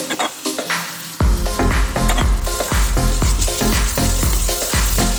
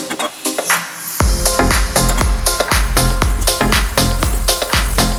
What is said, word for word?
(no speech)